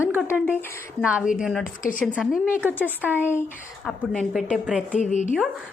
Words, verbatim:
కొట్టండి, నా video notifications అన్నీ మీకు వచ్చేస్తాయి. అప్పుడు నేను పెట్టే ప్రతి వీడియో